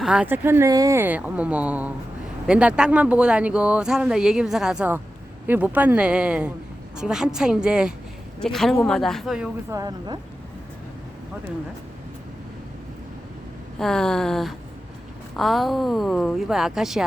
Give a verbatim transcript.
아, 착했네. 어머머. 맨날 땅만 보고 다니고 사람들 얘기하면서 가서 이걸 못 봤네. 지금 한창 이제 이제 가는 곳마다. 여기서 여기서 하는 거야? 어디는 거야? 아, 아우, 이번 아카시아.